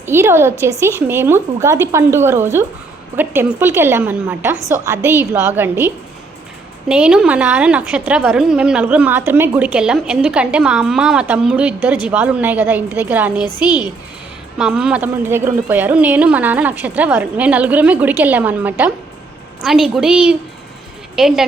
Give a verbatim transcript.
ఈరోజు వచ్చేసి మేము ఉగాది పండుగ రోజు ఒక టెంపుల్కి వెళ్ళామన్నమాట. సో అదే ఈ వ్లాగ్ అండి. నేను మా నాన్న నక్షత్ర వరుణ్ మేము నలుగురు మాత్రమే గుడికి వెళ్ళాం. ఎందుకంటే మా అమ్మ మా తమ్ముడు ఇద్దరు జీవాలు ఉన్నాయి కదా ఇంటి దగ్గర అనేసి మా అమ్మ మా తమ్ముడు ఇంటి దగ్గర ఉండిపోయారు. నేను మా నాన్న నక్షత్ర వరుణ్ మేము నలుగురమే గుడికి వెళ్ళామన్నమాట. అండ్ ఈ గుడి ఏంటంటే